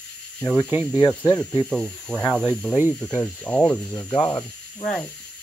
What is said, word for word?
You know, we can't be upset at people for how they believe because all of us are God. Right.